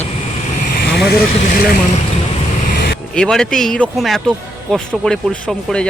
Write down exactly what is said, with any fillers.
আমাদেরও কিছু জেলায় মানুষ ছিল। এবারেতে এইরকম এত কষ্ট করে পরিশ্রম করে